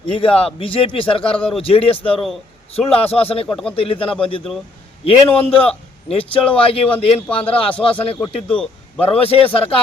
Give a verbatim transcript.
ಈಗ B J P ಸರ್ಕಾರದವರು J D ಎಸ್ದವರು ಸುಳ್ಳು ಆಶ್ವಾಸನೆ ಕೊಟ್ಕೊಂತ ಇಲ್ಲಿ ತನಕ ಬಂದಿದ್ದರು. ಏನು ಒಂದು ನಿಶ್ಚಳವಾಗಿ ಒಂದು ಏನಪ್ಪ ಅಂದ್ರೆ ಆಶ್ವಾಸನೆ ಕೊಟ್ಟಿದ್ದು ಭರವಸೆಯ ಸರ್ಕಾರ